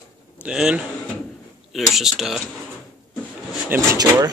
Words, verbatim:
Then there's just a empty drawer.